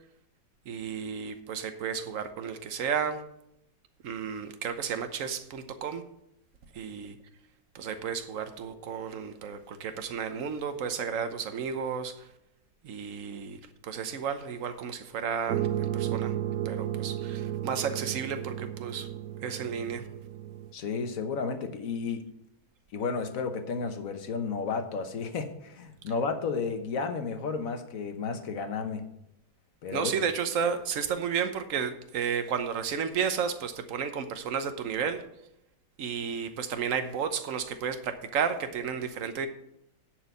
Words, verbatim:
y pues ahí puedes jugar con el que sea. Mm, creo que se llama chess punto com y pues ahí puedes jugar tú con cualquier persona del mundo, puedes agregar a tus amigos y pues es igual, igual como si fuera en persona, pero pues más accesible porque pues es en línea. Sí, seguramente. Y, y bueno, espero que tengan su versión novato así. Novato de guíame mejor más que, más que ganame. No, sí, de Pero hecho está, sí está muy bien porque eh, cuando recién empiezas, pues te ponen con personas de tu nivel y pues también hay bots con los que puedes practicar que tienen diferente